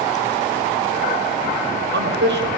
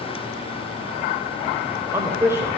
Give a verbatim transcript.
I'm official.